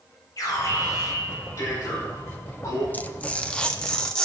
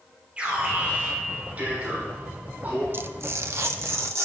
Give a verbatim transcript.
Danger. Cool.